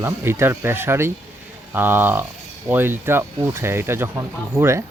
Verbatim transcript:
এইটার প্রেসারেই অয়েলটা উঠে, এটা যখন ঘুরে